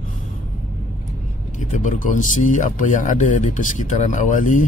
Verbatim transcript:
Kita berkongsi apa yang ada di persekitaran Awali.